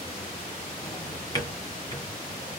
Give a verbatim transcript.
(no speech)